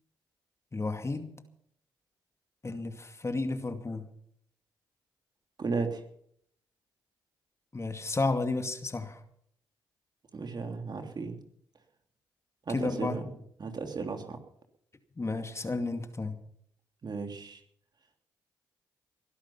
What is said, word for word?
الوحيد اللي في فريق ليفربول. كوناتي. ماشي، صعبة دي بس صح. مش عارفين. هات كده أربعة. أسئلة هات أسئلة أصعب. ماشي، اسألني انت طيب. ماشي.